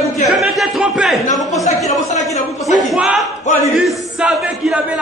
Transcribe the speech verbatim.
Je m'étais trompé. Pourquoi? Il savait qu'il avait la